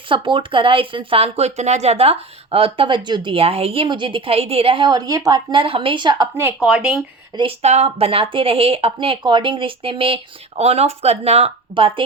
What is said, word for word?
Support करा, इस इंसान को इतना ज़्यादा तवज्जो दिया है, ये मुझे दिखाई दे रहा है। और ये पार्टनर हमेशा अपने अकॉर्डिंग रिश्ता बनाते रहे, अपने अकॉर्डिंग रिश्ते में ऑन ऑफ करना, बातें